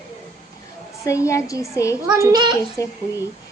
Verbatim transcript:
सैया जी से चुपके से हुई